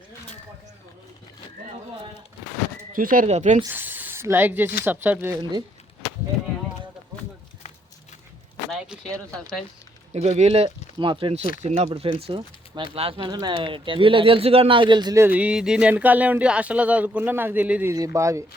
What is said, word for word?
చూసారుగా friends, like చేసి subscribe చేయండి. Like share subscribe. ఇక వీళ్ళే మా ఫ్రెండ్స్, చిన్నప్పుడు ఫ్రెండ్స్, మా క్లాస్మేట్స్. వీళ్ళకి తెలుసు కానీ నాకు తెలియలేదు. ఈ దీని వెనకాలనే ఉండి హాస్టల్లో చదువుకున్నా నాకు తెలియదు ఇది బావి.